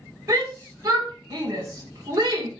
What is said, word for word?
Mister Enos, please.